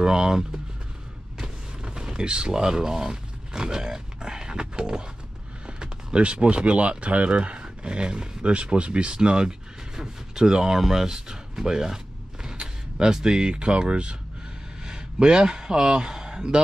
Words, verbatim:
on. You slide it on and then you pull. They're supposed to be a lot tighter and they're supposed to be snug to the armrest, but yeah, that's the covers. But yeah, uh that